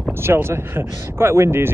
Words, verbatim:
shelter. Quite windy as